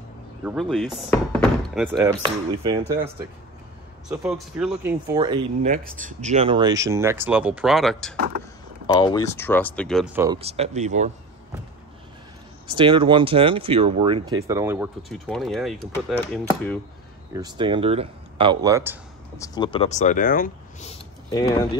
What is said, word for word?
your release, and it's absolutely fantastic. So folks, if you're looking for a next generation, next level product, always trust the good folks at Vevor. Standard one ten, if you were worried in case that only worked with two twenty, yeah, you can put that into your standard outlet. Let's flip it upside down. And yeah.